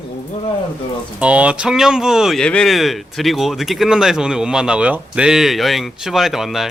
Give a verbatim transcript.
오버라 들어서. 어 청년부 예배를 드리고 늦게 끝난다 해서 오늘 못 만나고요. 내일 여행 출발할 때 만날